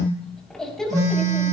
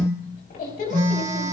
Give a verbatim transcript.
Estamos presentando